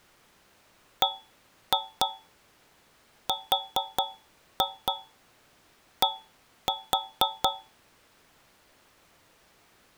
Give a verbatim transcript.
(no speech)